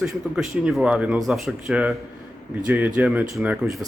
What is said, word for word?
Jesteśmy tu gościnni w Oławie, no zawsze gdzie, gdzie jedziemy, czy na jakąś